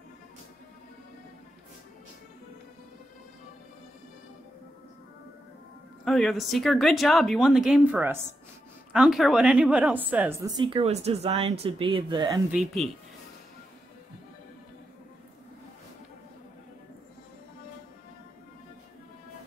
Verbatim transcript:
Oh, you're the Seeker? Good job, you won the game for us. I don't care what anyone else says. The Seeker was designed to be the M V P.